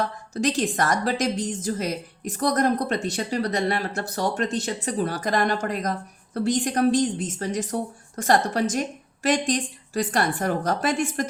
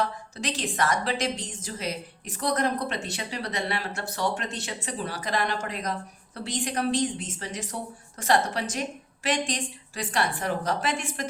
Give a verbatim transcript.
तो देखिए सात बटे बीस जो है इसको अगर हमको प्रतिशत में बदलना है मतलब सौ प्रतिशत से गुणा कराना पड़ेगा। तो बीस एकम बीस, बीस पंजे सौ, तो सातों पंजे पैंतीस, तो इसका आंसर होगा पैंतीस प्रतिशत।